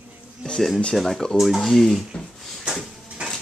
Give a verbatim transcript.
Sitting and chill like an O G.